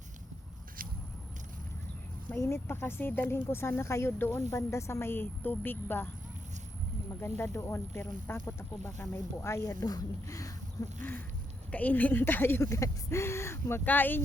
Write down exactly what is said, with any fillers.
Mainit pa kasi, dalhin ko sana kayo doon banda sa may tubig ba. Maganda doon, pero takot ako baka may buaya doon. Kainin tayo guys. Makain